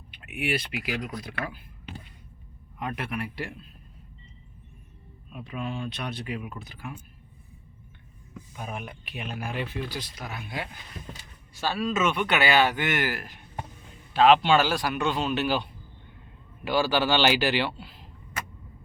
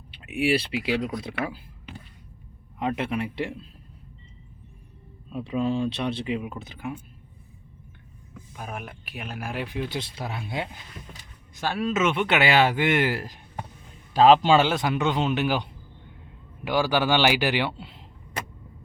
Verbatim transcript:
USB cable கொடுத்துருக்கான், auto connect, அப்புறம் charge cable கொடுத்துருக்கான். பரவாயில்ல, கீழே நிறைய ஃபியூச்சர்ஸ் தராங்க. சன்ரூஃபு கிடையாது, டாப் மாடலில் சன்ரூஃபு உண்டுங்க. டோர் திறந்தால் லைட் எரியும்.